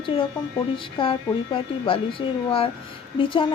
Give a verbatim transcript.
যেরকম পরিষ্কার পরিপাটি বালিশের ওয়ার, বিছানা